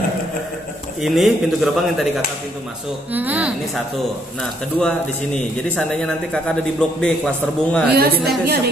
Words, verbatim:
Ini pintu gerbang yang tadi kakak pintu masuk. Mm-hmm. Ya, ini satu. Nah kedua di sini. Jadi seandainya nanti kakak ada di blok B, klaster bunga. Yes, jadi nanti